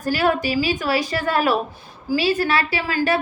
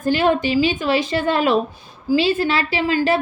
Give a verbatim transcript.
होते, मीच वैश्य झालो, मीच नाट्यमंडप